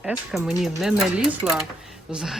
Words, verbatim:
Еска мені не налізла взагалі.